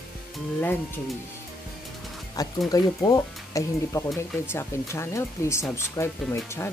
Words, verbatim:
Lentry. At kung kayo po ay hindi pa connected sa aking channel, please subscribe to my channel.